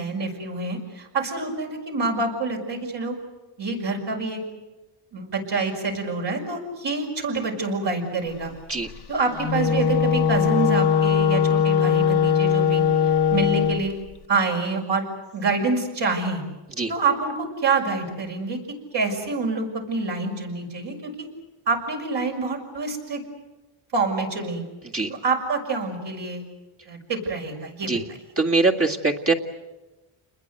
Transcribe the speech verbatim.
हैं, नेफ़्यू हैं, अक्सर होता है ना कि माँ-बाप को लगता है कि चलो ये घर का भी एक बच्चा एक सेटल हो रहा है, तो ये छोटे बच्चों को गाइड करेगा। जी। तो आपके पास भी अगर कभी कज़िन्स आपके या छोटे भाई-भतीजे जो भी मिलने के लिए आएँ और गाइडेंस चाहें, जी। तो आप उनको क्या गाइड करेंगे कि कैसे उन लोग को अपनी लाइन चुननी चाहिए? क्योंकि आपने भी लाइन बहुत ट्विस्टेड फॉर्म में चुनी, जी। तो आपका क्या उनके लिए अ, टिप रहेगा? ये जी। बताइए। तो मेरा पर्सपेक्टिव